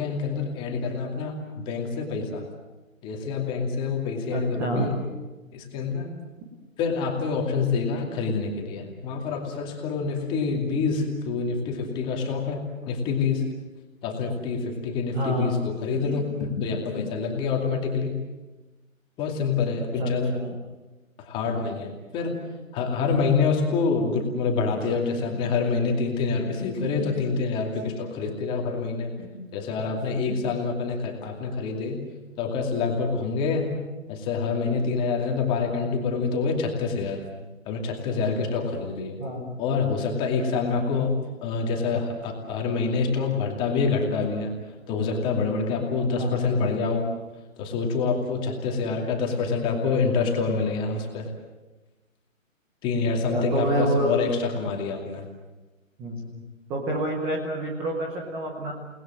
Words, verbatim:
इनके अंदर ऐड करना अपना बैंक से पैसा, जैसे आप बैंक से वो पैसे ऐड करोगे इसके अंदर, फिर आपको ऑप्शंस देगा खरीदने के लिए। वहाँ पर आप सर्च करो निफ्टी बीस, तो निफ्टी फिफ्टी का स्टॉक है निफ्टी बीस, तो आप निफ्टी फिफ्टी के निफ्टी बीस को खरीद लो, तो ये आपका पैसा लग गया ऑटोमेटिकली। बहुत सिंपल है, कुछ ज़्यादा हार्ड नहीं है। फिर हर महीने उसको मतलब बढ़ाते जाओ, जैसे आपने हर महीने तीन तीन हज़ार रुपये सेव करे तो तीन तीन हज़ार रुपये के स्टॉक खरीदते जाओ हर महीने। जैसे अगर आपने एक साल में अपने आपने खरीदे तो आपका लगभग होंगे ऐसे हर महीने तीन हज़ार है, तो बारह घंटे करोगे तो वो छत्तीस हज़ार अपने छत्तीस हज़ार के स्टॉक खरीद लिए। और हो सकता है एक साल में आपको जैसा हर महीने स्टॉक बढ़ता भी है घटता भी है, तो हो सकता है बढ़ बढ़ के आपको दस परसेंट बढ़ गया हो, तो सोचो आपको छत्तीस हज़ार का दस परसेंट आपको इंटरेस्ट और मिलेगा उस पर, तीन हज़ार समथिंग आपको और एक्स्ट्रा कमा लिया आपने। तो फिर वो इंटरेस्ट में विड्रॉ कर सकता हूँ अपना।